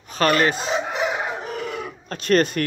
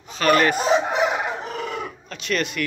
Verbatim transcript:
खालिस अच्छी हसीब